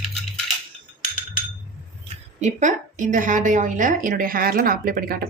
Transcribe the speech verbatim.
இப்போ இந்த hair dye ஆயிலை என்னுடைய ஹேரில் நான் அப்ளை பண்ணி காட்ட